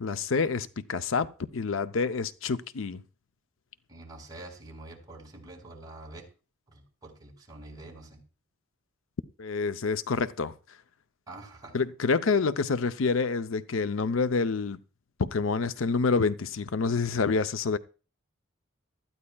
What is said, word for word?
La C es Picasap y la D es Chucky. Eh, no sé, así que me voy a ir por simplemente por la B, por- porque le pusieron una I D, no sé. Pues es correcto. Ah, Cre- creo que lo que se refiere es de que el nombre del Pokémon está en el número veinticinco. No sé si sabías eso de...